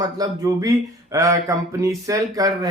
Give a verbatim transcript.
मतलब जो भी कंपनी सेल कर रहे